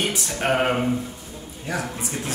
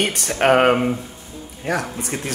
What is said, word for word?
Geht, ähm, ja, jetzt geht die